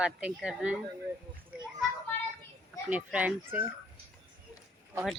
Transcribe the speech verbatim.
बातें कर रहे हैं अपने फ्रेंड से और